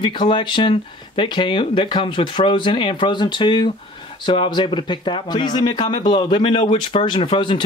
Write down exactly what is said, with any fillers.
collection that came that comes with Frozen and Frozen two. So I was able to pick that one. Please up. Leave me a comment below. Let me know which version of Frozen two